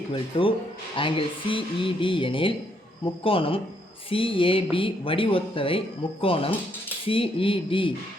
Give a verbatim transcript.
equal to angle C E D எனில் முக்கோணம் C A B வடிவொத்தவை முக்கோணம் C E D